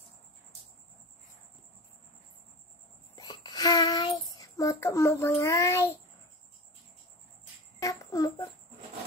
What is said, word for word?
hai, một cộng một bằng hai, hai cộng một